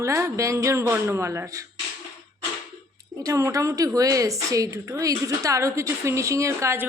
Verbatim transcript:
বাংলা ব্যঞ্জন বর্ণমালার এটা মোটামুটি হয়ে এসছে। এই দুটো এই দুটোতে আরও কিছু ফিনিশিংয়ের কাজ